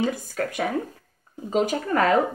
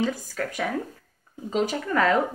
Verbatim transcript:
in the description. Go check them out.